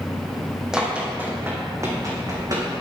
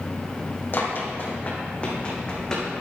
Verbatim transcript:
(no speech)